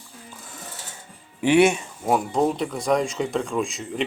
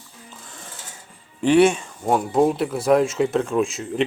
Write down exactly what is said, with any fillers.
І вон болтик заєчкою прикручую.